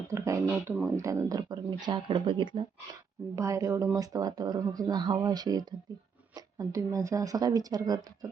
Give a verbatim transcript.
तर काही नव्हतं. मग त्यानंतर परत मी चहाकडे बघितलं. बाहेर एवढं मस्त वातावरण होतं ना, हवा अशी येत होती. आणि तुम्ही माझा असा काय विचार करता, तर